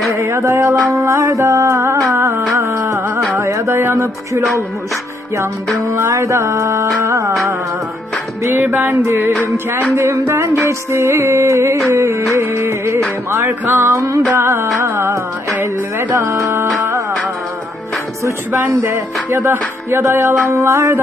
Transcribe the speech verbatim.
Ya da yalanlarda, ya da yanıp kül olmuş yangınlarda. Bir bendim, kendimden geçtim, arkamda elveda. Suç bende ya da ya da yalanlarda.